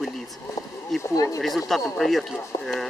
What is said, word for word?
лиц. И по результатам проверки